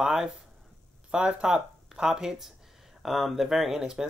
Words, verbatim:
five, five top pop hits. Um, they're very inexpensive.